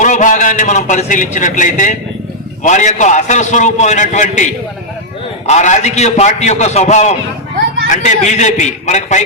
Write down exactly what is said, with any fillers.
పూర్వ భాగాన్ని మనం పరిశీలించినట్లయితే వారి యొక్క అసలు స్వరూపమైనటువంటి ఆ రాజకీయ పార్టీ యొక్క స్వభావం అంటే బీజేపీ మనకు పై